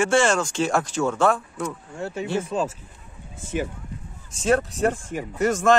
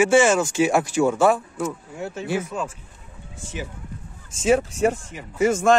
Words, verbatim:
ГДРовский актер, да? Это югославский. Серб. Серб? Серб? Серб. Ты знаешь.